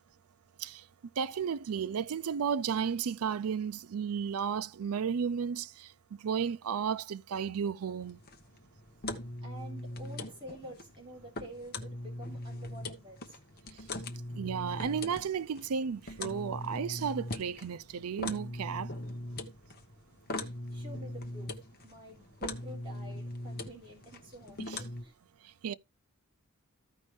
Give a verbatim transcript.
Definitely, legends about giant sea guardians, lost merhumans, glowing orbs that guide you home. And old sailors, you know, the tales would become underwater myths. Yeah, and imagine a kid saying, "Bro, I saw the Kraken yesterday, no cab." Show me the proof. My GoPro died, convenient, and so on. Yeah,